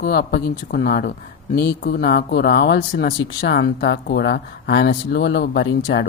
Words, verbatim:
అప్పగించుకున్నాడు. నీకు నాకు రావాల్సిన శిక్ష అంతా కూడా ఆయన శిలువలో భరించాడు.